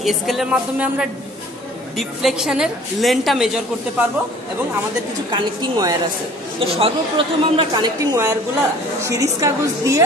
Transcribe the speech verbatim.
স্কেলের মাধ্যমে আমরা ডিফ্লেকশনের লেনটা মেজার করতে পারবো এবং আমাদের কিছু কানেক্টিং ওয়্যার আছে। তো সর্বপ্রথম আমরা কানেক্টিং ওয়্যারগুলো সিরিজ কাগজ দিয়ে